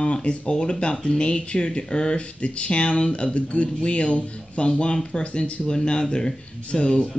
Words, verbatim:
Uh, it's all about the nature, the earth, the challenge of the goodwill from one person to another. So